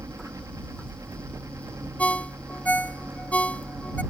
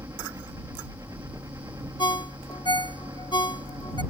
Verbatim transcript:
(no speech)